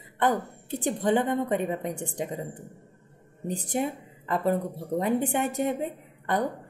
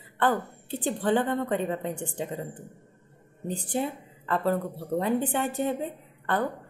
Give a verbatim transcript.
आउ किछि भल काम करबा पई चेष्टा करंतु। निश्चय आपनको भगवान भी साहाय्य हेबे आउ